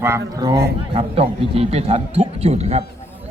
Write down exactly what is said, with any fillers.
ความพร้อมครับต้องพิธีพิถันทุกจุดครับ